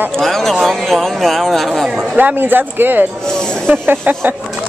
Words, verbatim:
That means that's good.